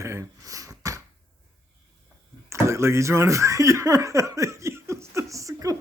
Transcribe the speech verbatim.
Okay. Like, like he's trying to figure out how to use the score.